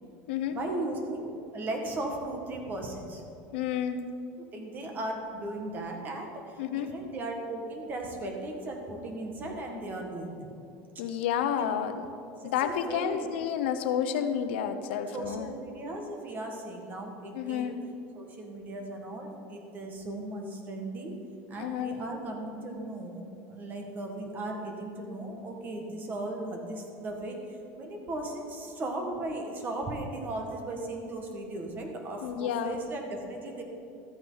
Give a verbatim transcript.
by Mm-hmm. using legs of two three persons. Mm. If they are doing that, and even Mm-hmm. they are taking their sweatings and putting inside, and they are doing that. Okay, Yeah, since that we it's can a see in the social media itself, social no? medias, if we are seeing now again, Mm-hmm. social medias and all, it is so much trendy, and we are Mm-hmm. coming to know, like uh, we are getting to know, okay, this all uh, this the way many persons stopped by stopped eating all this by seeing those videos, right? Of, of Yeah. which that definitely they